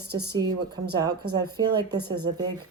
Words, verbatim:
to see what comes out, because I feel like this is a big